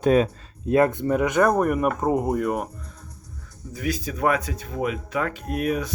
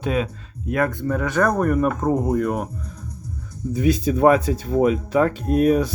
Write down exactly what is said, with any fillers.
те, як з мережевою напругою двісті двадцять вольт, так і з